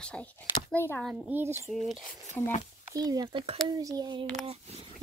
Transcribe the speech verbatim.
like lay down, eat his food, and then here we have the cozy area.